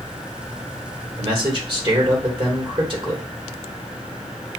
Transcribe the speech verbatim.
The message stared up at them cryptically.